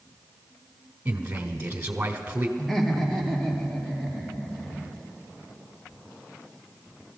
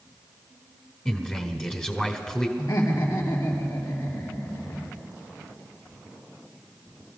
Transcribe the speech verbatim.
In vain did his wife plead.